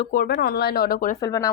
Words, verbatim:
করবেন, অনলাইনে অর্ডার করে ফেলবেন।